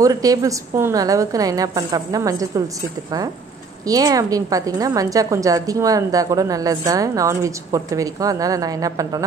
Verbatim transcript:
ஒரு table spoon அளவுக்கு நான் என்ன பண்ணுறேன் அப்படின்னா மஞ்சள் தூள் சேர்த்துக்கிறேன். ஏன் அப்படின்னு பார்த்தீங்கன்னா மஞ்சள் கொஞ்சம் அதிகமாக இருந்தால் கூட நல்லது தான் நான்வெஜ் பொறுத்த வரைக்கும். அதனால் நான் என்ன பண்ணுறேன்னா